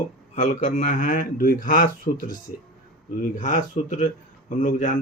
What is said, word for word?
हल करना है द्विघात सूत्र से। द्विघात सूत्र हम लोग जानते